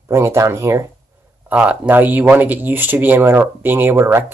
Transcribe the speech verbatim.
bring it down here. Uh, now you want to get used to being able to, being able to rectify